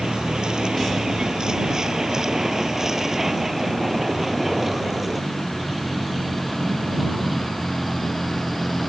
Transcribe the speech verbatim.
(no speech)